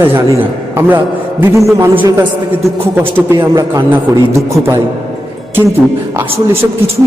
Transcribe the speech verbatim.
জানি না। আমরা বিভিন্ন মানুষের কাছ থেকে দুঃখ কষ্ট পেয়ে আমরা কান্না করি, দুঃখ পাই, কিন্তু আসলে এসব কিছু